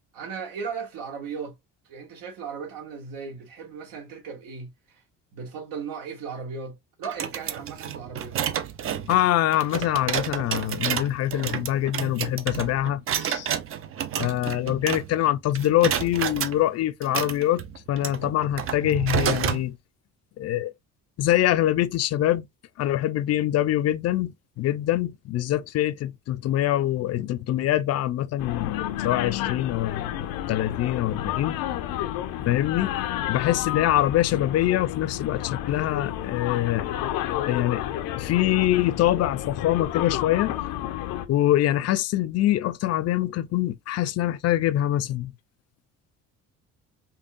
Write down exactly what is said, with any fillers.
انا ايه رايك في العربيات؟ يعني انت شايف العربيات عامله ازاي؟ بتحب مثلا تركب ايه؟ بتفضل نوع ايه في العربيات؟ رايك يعني عامه في العربيات. اه عامة العربيات انا من ضمن الحاجات اللي بحبها جدا وبحب اتابعها. آه لو جينا نتكلم عن تفضيلاتي ورأيي في العربيات فانا طبعا هتجه يعني آه زي اغلبية الشباب. انا بحب البي ام دبليو جدا جدا، بالذات فئة ال ثلاثمية وال ثلاثمية بقى عامة، سواء عشرين او ثلاثين او اربعين، فاهمني؟ بحس ان هي عربية شبابية وفي نفس الوقت شكلها آه يعني في طابع فخامة كده شوية. ويعني حاسس ان دي اكتر عربية ممكن اكون حاسس ان انا محتاج اجيبها مثلا.